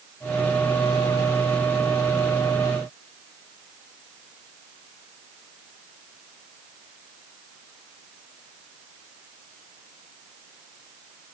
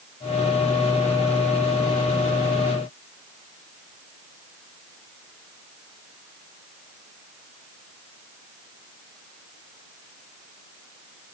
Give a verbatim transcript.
(no speech)